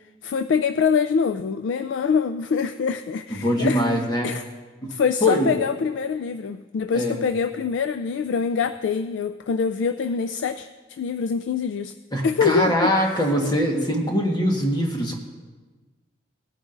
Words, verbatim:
Fui, peguei pra ler de novo. Meu irmão. Bom demais, né? Foi só Foi. pegar o primeiro livro. Depois que eu É. peguei o primeiro livro, eu engatei. Eu, quando eu vi, eu terminei sete livros em quinze dias. Caraca, você, você engoliu os livros.